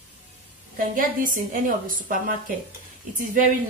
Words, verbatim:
You can get this in any of the supermarket. It is very